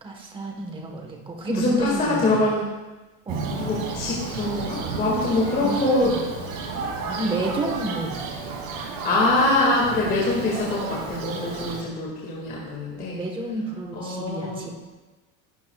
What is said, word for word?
가사는 내가 모르겠고 그게 무슨 가사가 들어간 어, 뭐 식도 뭐 아무튼 뭐 그런 거 매종 뭐. 아 그래 매종도 있었던 것 같아. 뭐 매종은 기억이 안 나는데 매종이 부르는 집이야 집.